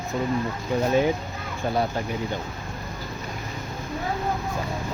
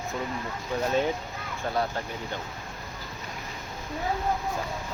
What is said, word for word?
सोडून मोकळे झालेत. चला आता घरी जाऊ.